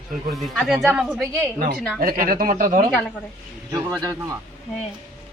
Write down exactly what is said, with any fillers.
সই করে দিচ্ছি। আজকে জামা হবে কি উঠি না, এটা তোমারটা ধরো। কালে করে যোগলা যাবে তোমার। হ্যাঁ